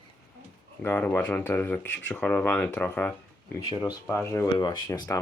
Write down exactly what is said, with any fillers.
Gorbacz, on też jest jakiś przychorowany trochę. Mi się rozparzyły właśnie stamtąd.